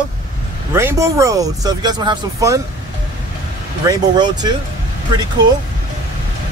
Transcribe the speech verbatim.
Rainbow Road. So if you guys want to have some fun, Rainbow Road too. Pretty cool.